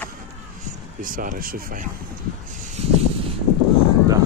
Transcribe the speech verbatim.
Pisare și fain. Da.